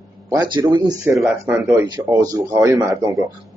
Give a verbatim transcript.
باید جلوی این ثروتمندایی که آذوقه‌های مردم رو